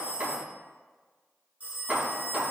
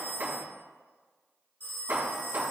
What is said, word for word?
(no speech)